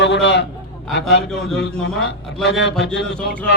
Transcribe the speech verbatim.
కూడా ఆ కార్యక్రమం జరుగుతుందమ్మా. అట్లాగే పద్దెనిమిది సంవత్సరాలు